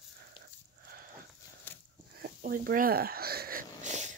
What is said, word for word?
Like, bruh.